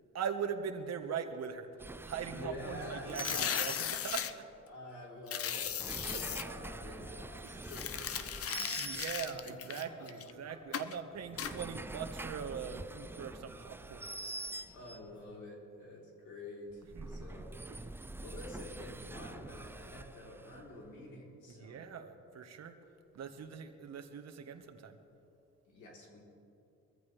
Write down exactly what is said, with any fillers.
I would have been there right with her, hiding popcorn in my jacket. I love it. Yeah, exactly, exactly. I'm not paying twenty bucks for uh, for some popcorn. I love it. That's great. So, listen, I have to run to a meeting. So. Yeah, for sure. Let's do this. Let's do this again sometime. Yes, we.